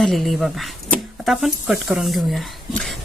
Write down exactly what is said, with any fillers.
झालेली बघा. आता आपण कट करून घेऊया.